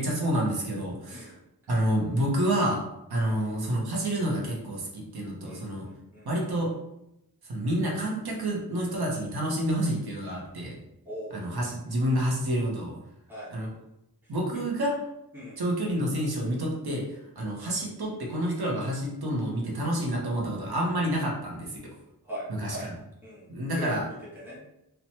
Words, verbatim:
めっちゃそうなんですけど、あの、僕は、あの、その走るのが結構好きっていうのと、その、割と、そのみんな観客の人たちに楽しんでほしいっていうのがあって、あの、はし、自分が走っていることを、あの、僕が長距離の選手を見とって、あの、走っとって、この人らが走っとんのを見て楽しいなと思ったことがあんまりなかったんですよ。昔から。だから、